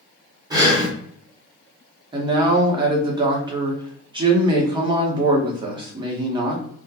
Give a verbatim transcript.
And now, added the doctor, Jim may come on board with us, may he not?